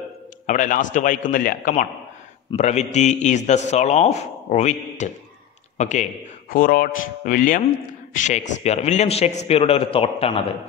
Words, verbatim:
അവിടെ ലാസ്റ്റ് വായിക്കുന്നില്ല. Come on. ബ്രവിറ്റി is the soul of വിറ്റ്. Okay. Who rote? William Shakespeare. William ഷേക്സ്പിയറുടെ ഒരു തോട്ടാണത്.